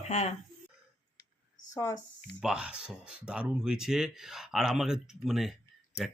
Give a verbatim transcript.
হ্যাঁ সস, বাহ সস দারুণ হয়েছে। আর আমাকে মানে